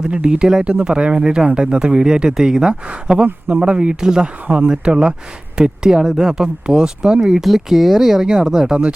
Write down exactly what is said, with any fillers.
അതിന് ഡീറ്റെയിൽ ആയിട്ടൊന്ന് പറയാൻ വേണ്ടിയിട്ടാണ് കേട്ടോ ഇന്നത്തെ വീഡിയോ ആയിട്ട് എത്തിയിരിക്കുന്നത്. അപ്പം നമ്മുടെ വീട്ടിൽ ഇതാ വന്നിട്ടുള്ള പെറ്റിയാണിത്. അപ്പം പോസ്റ്റ്മാൻ വീട്ടിൽ കയറി ഇറങ്ങി നടന്നു കേട്ടോ. എന്ന്